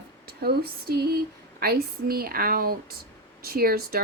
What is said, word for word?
Toasty, Ice Me Out, Cheers Dark.